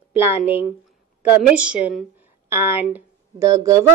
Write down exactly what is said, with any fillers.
planning, commission, and the government